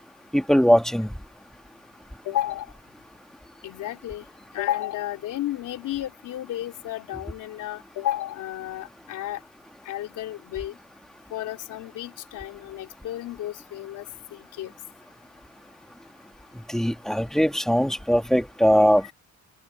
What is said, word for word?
people watching. Exactly. And uh, then maybe a few days uh, down in a uh, a- Algarve for uh, some beach time and exploring those famous sea caves. The Algarve sounds perfect. Uh,